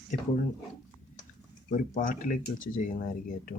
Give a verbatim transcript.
എപ്പോഴും ഒരു പാർട്ടിലേക്ക് വെച്ച് ചെയ്യുന്നതായിരിക്കും ഏറ്റവും